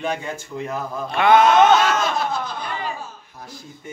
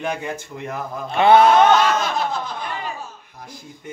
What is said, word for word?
লাগেছো হাসিতে